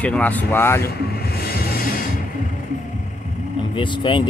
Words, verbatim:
Mexendo no assoalho. Vamos ver se fende.